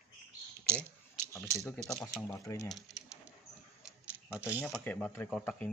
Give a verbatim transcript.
Oke, habis itu kita pasang baterainya. Baterainya pakai baterai kotak ini.